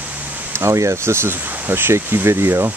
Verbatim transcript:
Oh yes, this is a shaky video.